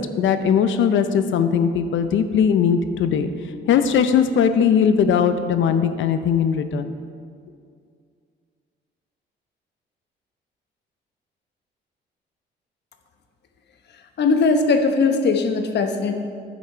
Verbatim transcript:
that emotional rest is something people deeply need today. Hill stations quietly heal without demanding anything in return. Another aspect of hill station that fascinates